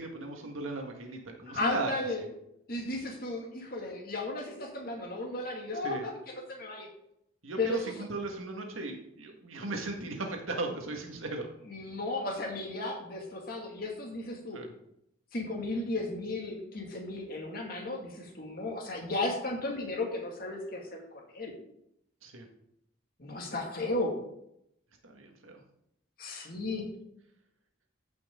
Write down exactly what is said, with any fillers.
le ponemos un dólar a la maquinita, como si nada. Ándale. Y dices tú, híjole, y aún así estás temblando, ¿no? Un dólar y yo, sí. no, que no se me va a ir. Yo pido cincuenta dólares en una noche y yo, yo me sentiría afectado, te soy sincero. No, o sea, me iría destrozado. Y estos dices tú, cinco mil, diez mil, quince mil en una mano, dices tú, no. O sea, ya es tanto el dinero que no sabes qué hacer con él. Sí. No, está feo. Está bien feo. Sí.